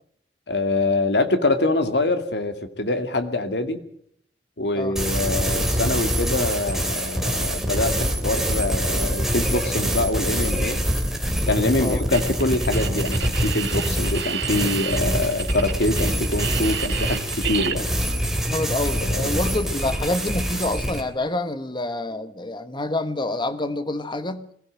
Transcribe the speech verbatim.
آه لعبت الكاراتيه وانا صغير في في ابتدائي لحد اعدادي. اه. وفي ثانوي كده آه، بدات في حوار آه، الكيك بوكسنج بقى والام ام اي. كان الام ام اي اه. وكان في كل الحاجات دي يعني، كان في كيك بوكسنج وكان في آه كاراتيه، كان في كونغ فو، كان في حاجات كتير يعني. جامد أوي. برضه الحاجات دي مفيدة أصلا، يعني بعيد عن ال يعني إنها جامدة وألعاب جامدة وكل حاجة.